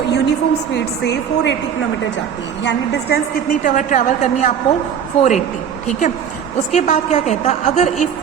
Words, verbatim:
Uniform speed से चार सौ अस्सी किलोमीटर जाती है, यानी डिस्टेंस कितनी ट्रैवल करनी है आपको चार सौ अस्सी, ठीक है। उसके बाद क्या कहता, अगर इफ